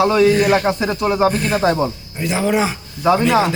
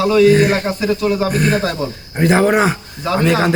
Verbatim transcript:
ভালো এই এলাকা ছেড়ে চলে যাবি কিনা তাই বল। আমি যাবো না। যাবি না?